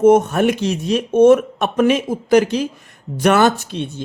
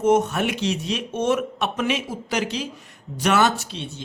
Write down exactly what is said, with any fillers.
को हल कीजिए और अपने उत्तर की जांच कीजिए।